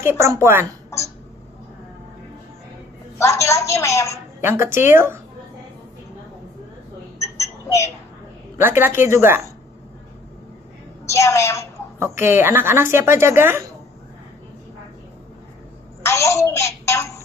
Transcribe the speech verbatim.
Laki perempuan? Laki-laki, Mem. Yang kecil? Laki-laki juga? Iya, Mem. Oke, anak-anak siapa jaga? Ayahnya, Mem.